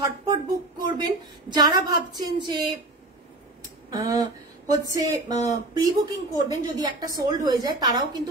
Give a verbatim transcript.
ঝটপট বুক করবেন। যারা ভাবছেন যে হচ্ছে প্রি বুকিং করবেন, যদি একটা সোল্ড হয়ে যায় তারাও কিন্তু